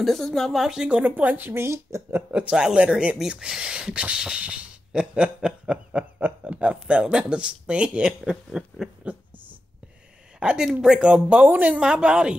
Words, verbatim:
This is my mom. She's going to punch me. So I let her hit me. I fell down the stairs. I didn't break a bone in my body.